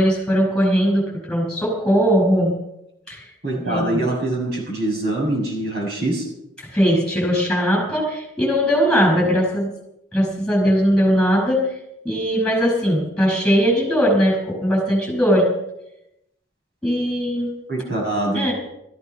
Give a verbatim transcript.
eles foram correndo para o pronto-socorro. Coitada, e ela fez algum tipo de exame de raio-x? Fez, tirou chapa e não deu nada, graças, graças a Deus não deu nada. E, mas assim, tá cheia de dor, né? Ficou com bastante dor. E... Coitada. É.